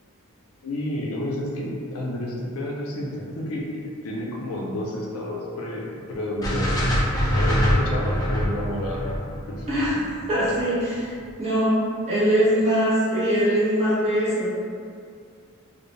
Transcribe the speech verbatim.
Y lo que pasa es que Andrés Cepeda, yo siento que tiene como dos estados pre- predominantes, o enganchada o enamorada de su, Así, no, él es más, y él es más de eso.